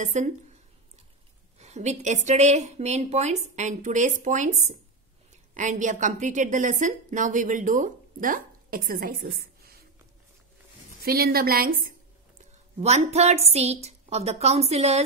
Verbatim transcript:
lesson with yesterday main points and today's points, and we have completed the lesson. Now we will do the exercises. Fill in the blanks. One third seat of the councillors